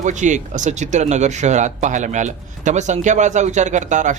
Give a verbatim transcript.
ची एक असं चित्र नगर शहरात पाहायला मिळालं। त्यामुळे संख्याबळाचा विचार करता